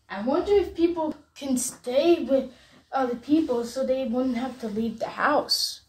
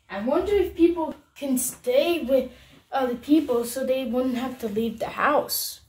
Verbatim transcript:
I wonder if people can stay with other people so they wouldn't have to leave the house.